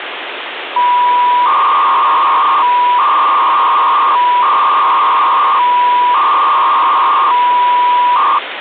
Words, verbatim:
(no speech)